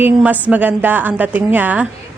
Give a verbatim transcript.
mas maganda ang dating niya